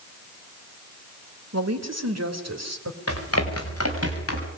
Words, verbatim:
Melita's injustice of